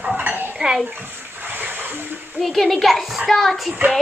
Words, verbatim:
Okay, we're gonna get started in